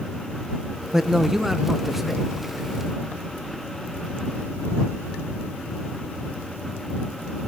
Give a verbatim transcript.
But no, you are not afraid.